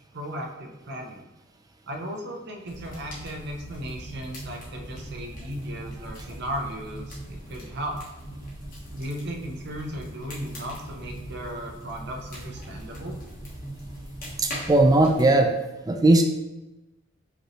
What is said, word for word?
proactive planning. I also think interactive explanations, like let's just say videos or scenarios, it could help. Do you think insurers are doing enough to make their products understandable? Well, not yet. At least